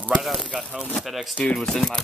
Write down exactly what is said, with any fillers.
Right as I got home, the FedEx dude was in my